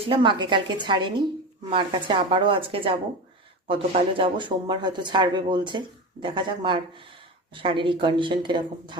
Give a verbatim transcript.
ছিলাম, মাকে কালকে ছাড়েনি, মার কাছে আবারও আজকে যাব, গতকালও যাব, সোমবার হয়তো ছাড়বে বলছে। দেখা যাক মার শারীরিক কন্ডিশন কিরকম থাকে।